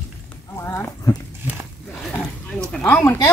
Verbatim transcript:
Áo mà hả? Áo mình kéo